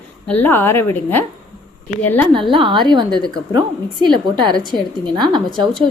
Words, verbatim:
நல்லா ஆற விடுங்க. இதெல்லாம் நல்லா ஆறி வந்ததுக்கப்புறம் மிக்சியில் போட்டு அரைச்சி எடுத்திங்கன்னா நம்ம சௌ சௌ